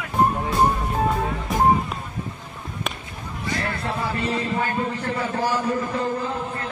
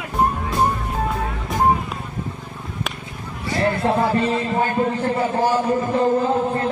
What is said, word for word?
Sa pabi, point position for ball,